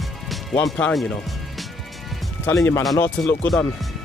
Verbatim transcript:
One pound, you know. I'm telling you, man, I know it doesn't look good on